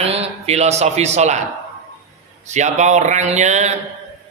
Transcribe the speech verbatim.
Filosofi sholat. Siapa orangnya